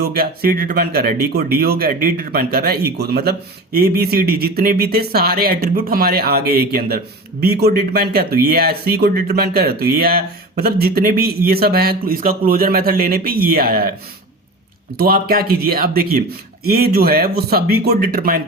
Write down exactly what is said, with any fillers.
हो गया, सी डिटरमाइन कर रहा है डी को, डी हो गया, डी डिटरमाइन कर रहा है ई को। तो मतलब ए बी सी डी जितने भी थे सारे एट्रीब्यूट हमारे आ गए ए के अंदर। बी को डिटरमाइन किया तो ये आया, सी को डिटरमाइन कर रहा है तो ये आया, मतलब जितने भी ये सब है इसका क्लोजर मेथड लेने पे ये आया है। तो आप क्या कीजिए, अब देखिए ए जो है वो सभी को डिटरमाइन